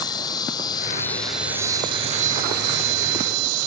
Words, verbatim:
(no speech)